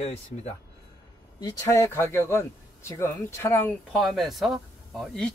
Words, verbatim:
되어 있습니다. 이 차의 가격은 지금 차량 포함해서 이